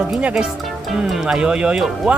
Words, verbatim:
Loginya guys. Hmm, ayo ayo ayo. Wah.